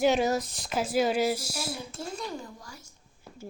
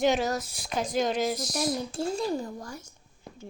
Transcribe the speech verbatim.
Kazıyoruz, kazıyoruz. Sizden ne dinlemiyor vay?